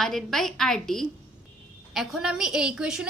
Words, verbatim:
divided by R T. এখন আমি এই ইকুয়েশনে